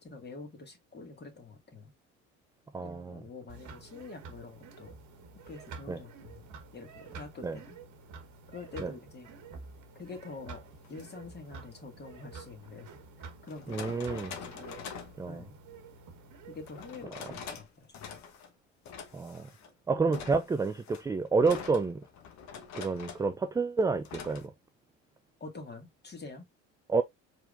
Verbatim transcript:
제가 외우기도 쉽고 그랬던 것 같아요. 어. 뭐 만약에 심리학 뭐 이런 것도 학교에서 배우는 네. 예를 들어 대학교 네. 때 그럴 때도 네. 이제 그게 더 일상생활에 적용할 수 있는 그런 음. 네. 그게 더 흥미로운 것 같아요. 어. 아 그러면 대학교 다니실 때 혹시 어려웠던 그런 그런 파트가 있을까요? 뭐? 어떤 거요? 주제요? 어